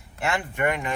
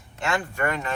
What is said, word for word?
and very nice.